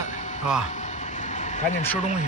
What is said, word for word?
是吧？赶紧吃东西。